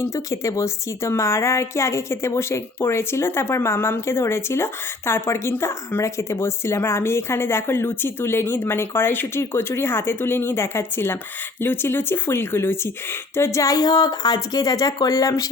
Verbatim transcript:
কিন্তু খেতে বসছি। তো মারা আর কি আগে খেতে বসে পড়েছিল, তারপর মামামকে ধরেছিল, তারপর কিন্তু আমরা খেতে বসছিলাম। আর আমি এখানে দেখো লুচি তুলে নিয়ে মানে কড়াইশুঁটির কচুরি হাতে তুলে নিয়ে দেখাচ্ছিলাম লুচি লুচি ফুলকো লুচি। তো যাই হোক, আজকে যা যা করলাম